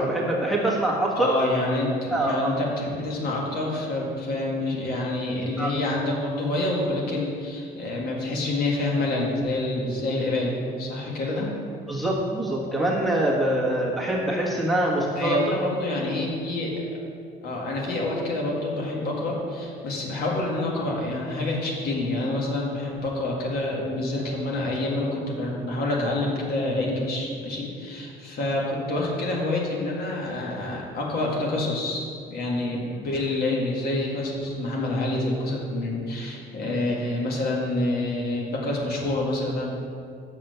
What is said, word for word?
باحب باحب أسمع أكتر. آه، يعني أنت آه، يعني أنت بتحب تسمع أكتر ف فمش يعني اللي هي آه. عندك برضه هواية ولكن آآ ما بتحسّش إن هي فيها ملل زي ال مش زي القراية، صح كده؟ بالضبط، بالضبط. كمان ب باحب أحس إن أنا هي والله مستمتع. برضه يعني إيه، في آه، أنا في أوقات كده برضه باحب أقرا، بس باحاول إن أنا أقرا يعني حاجة تشدّني، يعني أنا مثلًا باحب أقرا كده بالذات لمّا أنا أيام ما كنت ب باحاول أتعلّم كده English ماشي، فكنت واخد كده هواية إن أنا آآ أقرا كده قصص، يعني بالعلمي زي قصص محمد علي، زي قصص من آآ مثلًا باقرا قصص مشهورة مثلًا